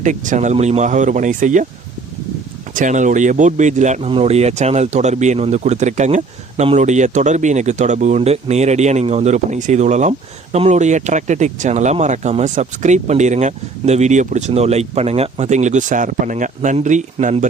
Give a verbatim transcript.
Tech channel மூலியமாக விற்பனை செய்ய சேனலுடைய போட் பேஜில் நம்மளுடைய சேனல் தொடர்பு எண் வந்து கொடுத்துருக்காங்க. நம்மளுடைய தொடர்பு எனக்கு தொடர்பு கொண்டு நேரடியாக நீங்கள் வந்து விற்பனை செய்து கொள்ளலாம். நம்மளுடைய டிராக்டர் டெக் சேனலை மறக்காமல் சப்ஸ்கிரைப் பண்ணிடுங்க. இந்த வீடியோ பிடிச்சிருந்தோ லைக் பண்ணுங்கள், மற்றவங்களுக்கு ஷேர் பண்ணுங்கள். நன்றி நண்பர்.